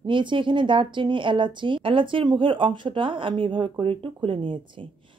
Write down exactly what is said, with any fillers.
নিয়েছি এখানে দারচিনি, এলাচি। এলাচির মুখের অংশটা আমি এভাবে করে একটু খুলে নিয়েছি।